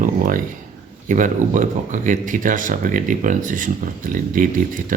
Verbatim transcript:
Y. এবার উভয় পক্ষকে থিটার সাপেক্ষে ডিফারেন্সিয়েশন করতে হলে ডি ডি থিটা